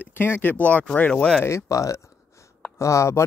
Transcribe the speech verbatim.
can't get blocked right away, but uh, but